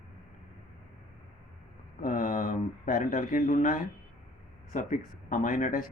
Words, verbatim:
parent alkane ढूंढना है, suffix amine attach